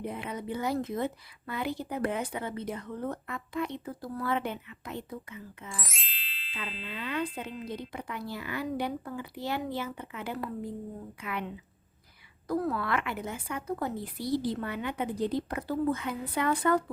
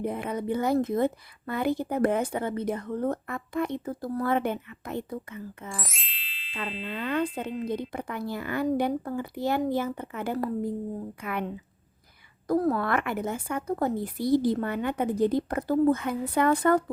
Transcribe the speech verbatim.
Secara lebih lanjut, mari kita bahas terlebih dahulu apa itu tumor dan apa itu kanker. Karena sering menjadi pertanyaan dan pengertian yang terkadang membingungkan. Tumor adalah satu kondisi di mana terjadi pertumbuhan sel-sel